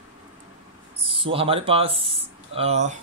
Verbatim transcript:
सो so, हमारे पास आ,